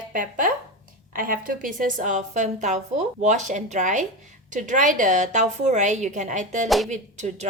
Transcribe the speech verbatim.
pepper. I have two pieces of firm tofu, wash and dry. To dry the tofu, right, you can either leave it to dry